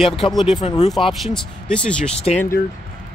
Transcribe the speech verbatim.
You have a couple of different roof options. This is your standard